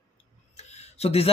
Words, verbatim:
So these are